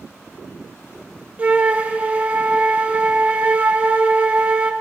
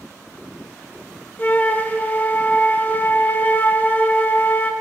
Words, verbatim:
(no speech)